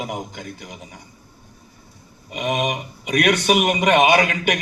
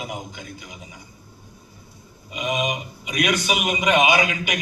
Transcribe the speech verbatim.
ನಾವು ಕರಿತೇವೆ ಅದನ್ನ. ರಿಹರ್ಸಲ್ ಅಂದ್ರೆ ಆರು ಗಂಟೆಗೆ